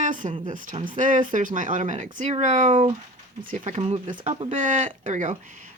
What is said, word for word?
this, and this times this. There's my automatic zero. Let's see if I can move this up a bit. There we go.